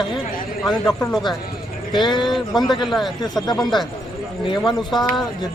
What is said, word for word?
आणि डॉक्टर लोक आहे ते बंद केलं आहे, ते सध्या बंद आहे. नियमानुसार जे